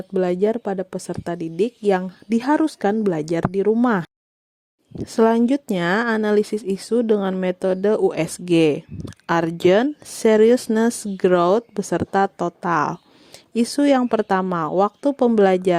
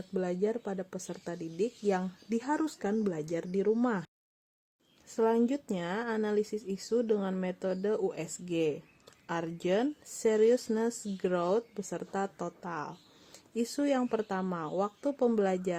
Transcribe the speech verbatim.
belajar pada peserta didik yang diharuskan belajar di rumah. Selanjutnya, analisis isu dengan metode U S G, Urgent, Seriousness, Growth, beserta Total. Isu yang pertama, waktu pembelajaran